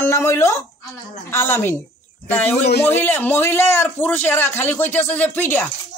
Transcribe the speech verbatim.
নাম হইল আলামিন। তাই ওই মহিলা মহিলা আর পুরুষ এরা খালি কইতেছে যে পিডা